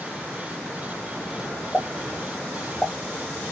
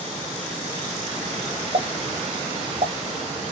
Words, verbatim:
(no speech)